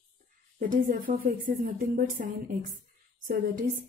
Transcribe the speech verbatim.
That is f of x is nothing but sin x. So that is